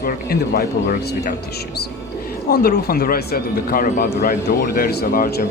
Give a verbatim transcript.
work and the wiper works without issues. On the roof on the right side of the car above the right door there is a large